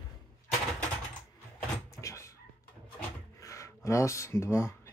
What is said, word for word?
Raz, dva,